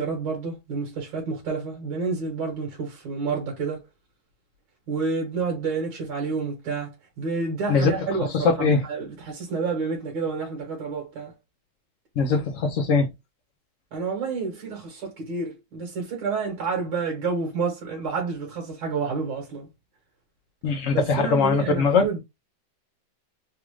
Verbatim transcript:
برضه لمستشفيات مختلفة، بننزل برضه نشوف مرضى كده وبنقعد نكشف عليهم وبتاع. ب- ده نزلت حاجة حلوة تخصصات بصراحة، ايه؟ بتح- بتحسسنا بقى بقيمتنا كده وان احنا دكاترة بقى وبتاع. نزلت تخصص ايه؟ انا والله في تخصصات كتير، بس الفكرة بقى انت عارف بقى الجو في مصر محدش بيتخصص حاجة هو حاببها اصلا. مم. انت في بس حاجة انا معينة في يعني انا دماغك؟ حابب